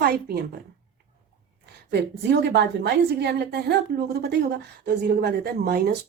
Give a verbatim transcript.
Five P M पर। फिर zero के बाद फिर माइनस डिग्री आने लगता है ना, आप लोगों को तो पता ही होगा। तो जीरो के बाद रहता है माइनस